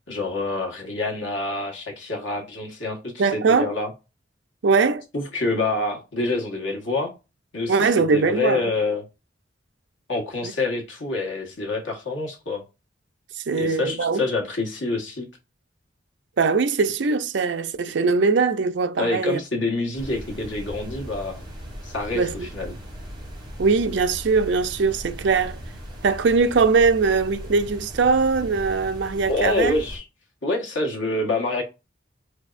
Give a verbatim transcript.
Genre, heu, Rihanna, Shakira, Beyoncé, un peu tous ces D'accord. délires-là. Ouais. Je trouve que, bah, déjà, elles ont des belles voix, mais aussi, Ouais, elles c'est ont des des belles voix, vrais, ouais. heu en Ouais. concert et tout, et c'est des vraies performances, quoi. Et ça, C'est j bah ça, oui. j'apprécie aussi. Bah oui, c'est sûr, c'est c'est phénoménal des voix Ouais, et comme pareilles. c'est des musiques avec lesquelles j'ai grandi, bah, ça Bah reste au c'est final. oui, bien sûr, bien sûr, c'est clair. Tu as connu quand même, heu, Whitney Houston, heu, Mariah Ouais, ouais, Carey? j ouais, ça, je bah, Mariah